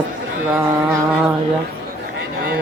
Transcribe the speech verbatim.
Raya.